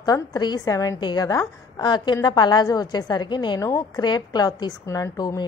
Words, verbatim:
మొత్తం three seventy కదా. కింద పలాజో వచ్చేసరికి నేను క్రేప్ క్లాత్ తీసుకున్నాను టూ మీటర్